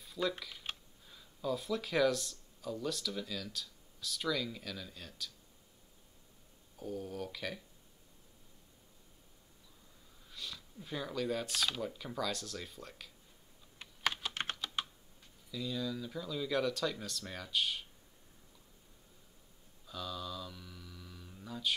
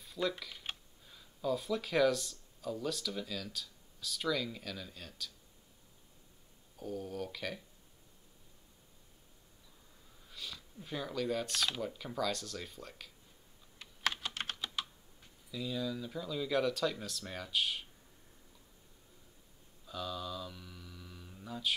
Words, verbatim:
Flick, oh, Flick has a list of an int, a string, and an int. Okay. Apparently that's what comprises a flick. And apparently we got a type mismatch. Um, not